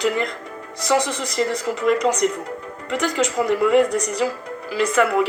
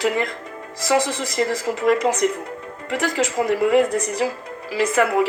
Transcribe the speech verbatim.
tenir, sans se soucier de ce qu'on pourrait penser de vous. Peut-être que je prends des mauvaises décisions, mais ça me regarde.